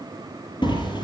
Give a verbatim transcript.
(no speech)